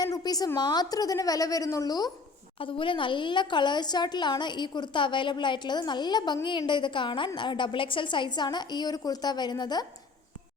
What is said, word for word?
Rupees മാത്രം ഇതിന് വില വരുന്നുള്ളൂ. അതുപോലെ നല്ല കളർ ചാർട്ടിലാണ് ഈ കുർത്ത അവൈലബിൾ ആയിട്ടുള്ളത്. നല്ല ഭംഗിയുണ്ട് ഇത് കാണാൻ. ഡബിൾ എക്സ് എൽ സൈസാണ് ഈ ഒരു കുർത്ത വരുന്നത്.